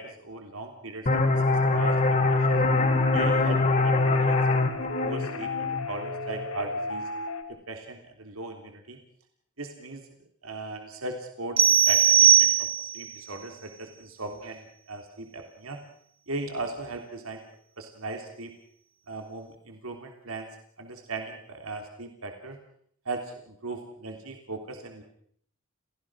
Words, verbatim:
over long periods of systematic A I has poor sleep and problems like heart disease, depression, and the low immunity. This means uh, research supports the better treatment of sleep disorders such as insomnia and uh, sleep apnea. A I also helps design personalized sleep uh, move- improvement plans. Understanding uh, sleep better helps improve energy, focus, and